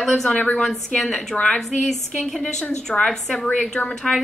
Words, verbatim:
lives on everyone's skin that drives these skin conditions, drives seborrheic dermatitis.